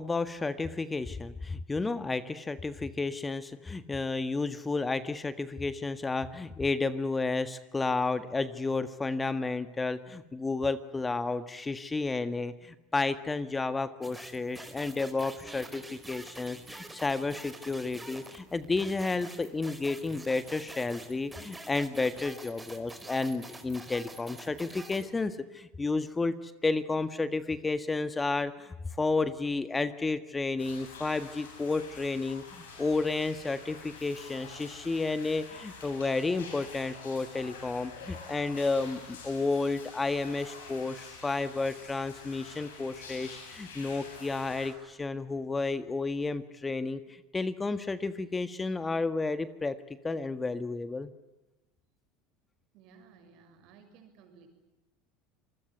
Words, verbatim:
About certification, you know, it certifications, uh, useful it certifications are AWS cloud, Azure fundamental, Google cloud, CCNA, Python, Java courses, and DevOps certifications, cybersecurity, and these help in getting better salary and better job roles. And in telecom certifications, useful telecom certifications are four G L T E training, five G core training, Orange certification, C C N A, very important for telecom, and um, Volt, I M S course, fiber transmission courses, Nokia, Ericsson, Huawei, O E M training. Telecom certification are very practical and valuable. Yeah, yeah, I can complete.